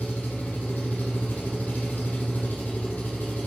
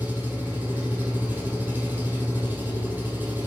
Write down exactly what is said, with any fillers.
(no speech)